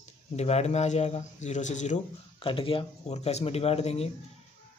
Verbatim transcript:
divide में आ जाएगा, zero से ज़ीरो कट गया और कैश में डिवाइड देंगे